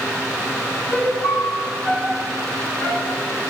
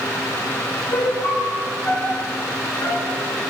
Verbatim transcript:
(no speech)